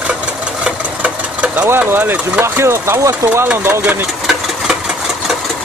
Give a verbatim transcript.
Dawal wale, jumwahil, dawat to walon organic.